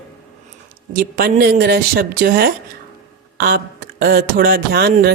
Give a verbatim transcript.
ये पन्नग्र शब्द जो है आप थोड़ा ध्यान